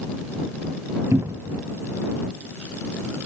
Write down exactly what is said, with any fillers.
(no speech)